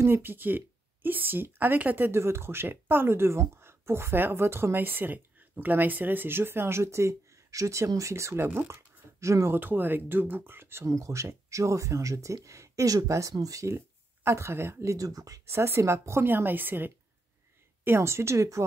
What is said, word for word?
venez piquer ici avec la tête de votre crochet par le devant pour faire votre maille serrée. Donc la maille serrée, c'est je fais un jeté, je tire mon fil sous la boucle, je me retrouve avec deux boucles sur mon crochet, je refais un jeté et je passe mon fil à travers les deux boucles. Ça, c'est ma première maille serrée. Et ensuite, je vais pouvoir